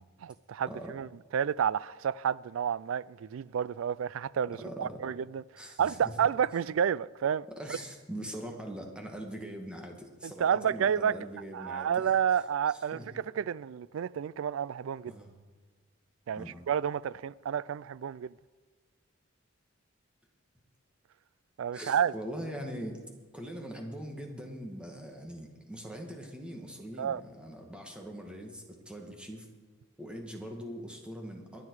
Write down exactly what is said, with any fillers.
حط حد فيهم تالت على حساب حد نوعا ما جديد برضه في الاول وفي الاخر، حتى لو اسمه قوي جدا. عارف انت قلبك مش جايبك، فاهم؟ بصراحة لا، أنا قلبي جايبني عادي انت صراحة، قلبك أنا جايبك قلبي جايبني عادي. على ع- انا الفكره فكره ان الاثنين التانيين كمان انا بحبهم جدا. يعني مش مجرد هما تاريخين، انا كمان بحبهم جدا. أنا مش عارف. والله يعني كلنا بنحبهم جدا، ب- يعني مصارعين تاريخيين أسطوريين. اه. يعني أنا بعشق رومان رينز الترايبل تشيف، وإيدج برضو أسطورة من